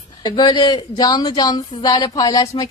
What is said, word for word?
Böyle canlı canlı sizlerle paylaşmak